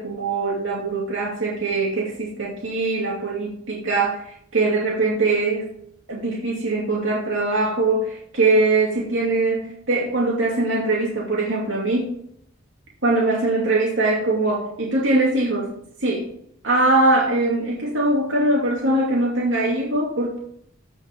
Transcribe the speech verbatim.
como la burocracia que, que existe aquí, la política, que de repente es difícil encontrar trabajo, que si tienes, te, cuando te hacen la entrevista, por ejemplo, a mí, cuando me hacen la entrevista es como, ¿y tú tienes hijos? Sí. Ah, eh, es que estamos buscando una persona que no tenga hijos, porque